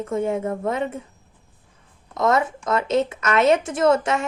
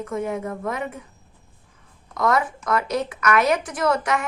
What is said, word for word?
एक हो जाएगा वर्ग, और और एक आयत जो होता है